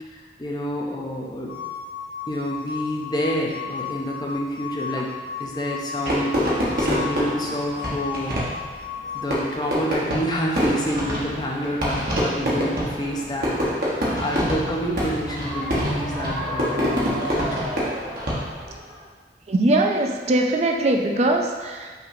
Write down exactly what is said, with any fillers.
you know, or, you know, be there uh, in the coming future? Like, is there some semblance of uh, the trauma that we are facing with the Bangalore traffic? Are we going to face that? Are the coming generations going to face that? Uh, Yes, definitely. Because